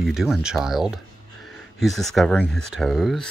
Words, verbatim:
What are you doing, child? He's discovering his toes.